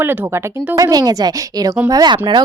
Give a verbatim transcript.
বলে ধোকাটা কিন্তু ভেঙে যায়। এরকমভাবে আপনারাও